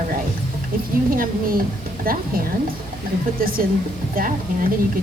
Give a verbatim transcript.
All right, if you hand me that hand, you can put this in that hand and you can